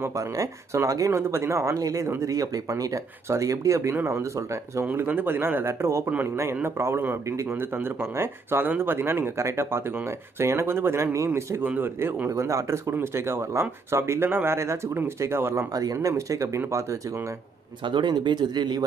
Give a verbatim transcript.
பாருங்கள். ஸோ நான் அகைன் வந்து பார்த்தீங்கன்னா ஆன்லைனில் இது வந்து ரீஅப்ளை பண்ணிட்டேன். ஸோ அது எப்படி அப்படின்னு நான் வந்து சொல்கிறேன். ஸோ உங்களுக்கு வந்து பார்த்தீங்கன்னா அந்த லெட்டர் ஓப்பன் பண்ணிங்கன்னா என்ன ப்ராப்ளம் அப்படின்ட்டு வந்து தந்திருப்பாங்க. ஸோ அதை வந்து பார்த்தீங்கன்னா நீங்கள் கரெக்டாக பார்த்துக்கோங்க. ஸோ எனக்கு வந்து பார்த்தீங்கன்னா நேம் மிஸ்டேக் வந்து வருது, உங்களுக்கு வந்து அட்ரஸ் கூட மிஸ்டேக்காக வரலாம். ஸோ அப்படி இல்லைனா வேறு ஏதாச்சும் கூட மிஸ்டேக்காக வரலாம். அது என்ன மிஸ்டேக் அப்படின்னு பார்த்து வச்சுக்கோங்க. அதோட இந்த பேஜ் வந்துட்டு லீவ்